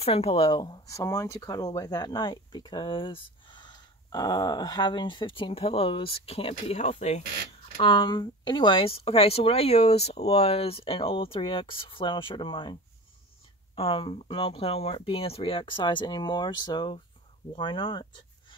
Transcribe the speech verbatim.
trim pillow, someone to cuddle with at night, because uh, having fifteen pillows can't be healthy. Um, anyways, okay, so what I used was an old three X flannel shirt of mine. Um, I don't plan on being a three X size anymore, so why not?